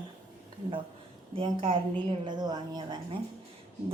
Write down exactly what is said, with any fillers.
കണ്ടോ, ഇത് ഞാൻ കരണ്ടിയിലുള്ളത് വാങ്ങിയതാണ്. ഇത്